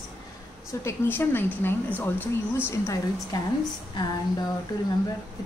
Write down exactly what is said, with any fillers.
So technetium ninety-nine is also used in thyroid scans, and uh, to remember the